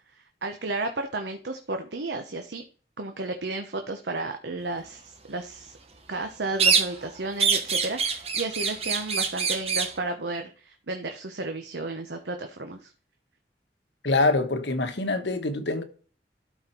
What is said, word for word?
alquilar apartamentos por días y así como que le piden fotos para las, las casas, las habitaciones, etcétera, y así les quedan bastante lindas para poder vender su servicio en esas plataformas. Claro, porque imagínate que tú tengas